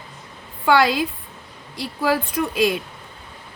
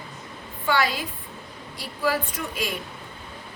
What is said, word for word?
five equals to eight.